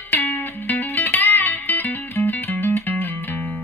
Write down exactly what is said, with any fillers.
(no speech)